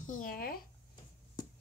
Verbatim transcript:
here.